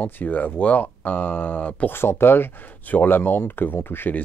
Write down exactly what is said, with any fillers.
il va avoir un pourcentage sur l'amende que vont toucher les